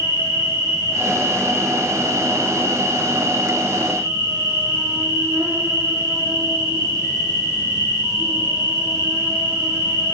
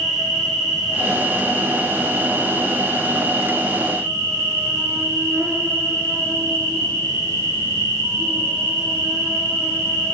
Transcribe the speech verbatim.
(no speech)